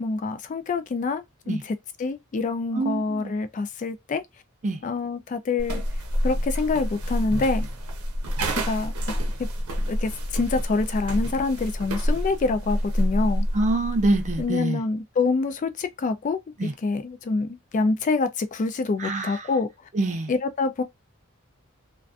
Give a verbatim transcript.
뭔가 성격이나 좀 네. 재치 이런 어. 거를 봤을 때 네. 어 다들 그렇게 생각을 못 하는데 제가 이렇게 이렇게 진짜 저를 잘 아는 사람들이 저는 쑥맥이라고 하거든요. 아 네네네. 왜냐면 너무 솔직하고 네. 이렇게 좀 얌체같이 굴지도 아 못하고 네. 이러다 보